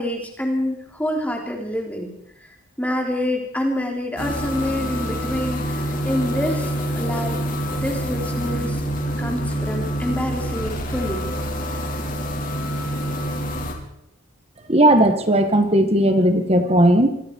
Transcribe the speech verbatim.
marriage and wholehearted living. Married, unmarried, or somewhere in between. In this life, this richness comes from embarrassing it fully. Yeah, that's true. I completely agree with your point.